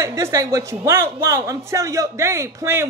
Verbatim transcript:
This ain't what you want, want. I'm telling you, they ain't playing